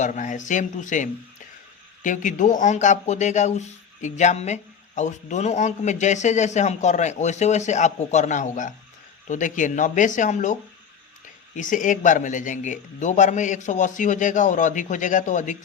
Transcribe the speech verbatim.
करना है same to same, क्योंकि दो अंक आपको देगा उस एग्ज़ाम में और उस दोनों अंक में जैसे जैसे हम कर रहे हैं वैसे वैसे आपको करना होगा। तो देखिए नब्बे से हम लोग इसे एक बार में ले जाएंगे, दो बार में एक सौ अस्सी हो जाएगा और अधिक हो जाएगा तो अधिक